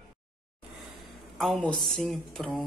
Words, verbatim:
Almocinho pronto.